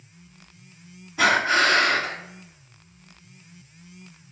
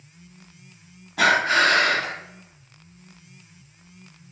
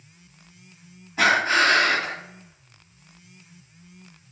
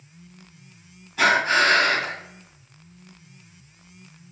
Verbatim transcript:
(no speech)